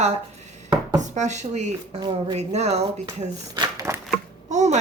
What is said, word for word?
Especially uh, right now because, oh my